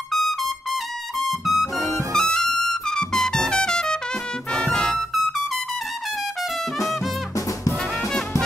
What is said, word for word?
(no speech)